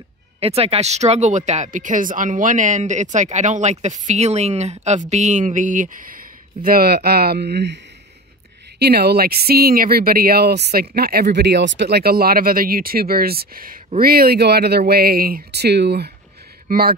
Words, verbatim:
it's like I struggle with that because on one end, it's like I don't like the feeling of being the, the, um, you know, like seeing everybody else, like not everybody else, but like a lot of other YouTubers really go out of their way to mark